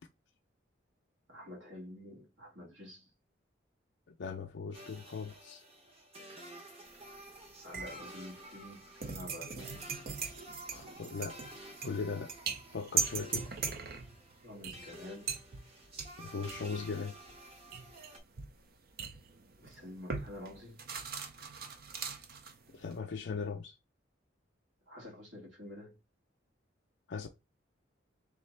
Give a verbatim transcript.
احمد حلمي، احمد رزق. لا ما فيهوش دول خالص. علاء ولي الدين. لا كل ده لا. فكر شوية كده. رامز جلال. ما فيهوش رامز جلال. استنى هاني رمزي. لا ما فيش هاني رمزي. حسن حسني في الفيلم ده. حسن